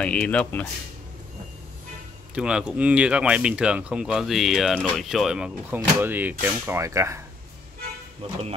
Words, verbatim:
inox này. Chung là cũng như các máy bình thường, không có gì nổi trội mà cũng không có gì kém cỏi cả. Một con máy